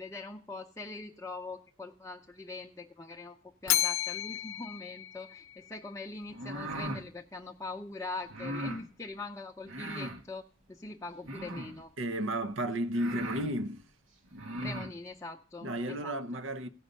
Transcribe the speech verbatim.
vedere un po' se li ritrovo, che qualcun altro li vende, che magari non può più andarci all'ultimo momento, e sai come li iniziano a svenderli perché hanno paura che, che rimangano col biglietto, così li pago pure meno. Eh, ma parli di Cremonini? Cremonini, esatto, Dai, allora esatto. magari